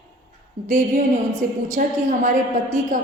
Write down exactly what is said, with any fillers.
देवियों ने उनसे पूछा कि हमारे पति का